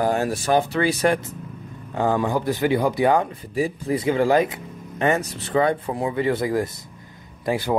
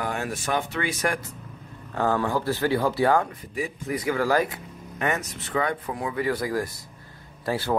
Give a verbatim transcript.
uh, and the soft reset. Um, I hope this video helped you out. If it did, please give it a like and subscribe for more videos like this. Thanks for watching.